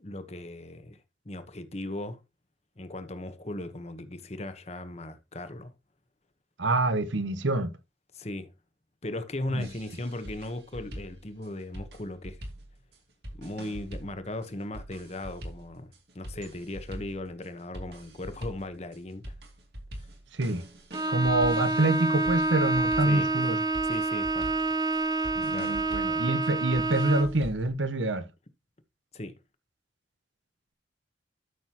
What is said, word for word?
lo que mi objetivo en cuanto a músculo y como que quisiera ya marcarlo. Ah, definición. Sí, pero es que es una definición porque no busco el, el tipo de músculo que es muy de- marcado, sino más delgado, como, no sé, te diría yo le digo al entrenador como el cuerpo de un bailarín. Sí, como atlético pues, pero no tan Sí, musculoso. sí, sí, ah, claro, Bueno, y el, pe- y el peso ya lo tienes, es el peso ideal. sí.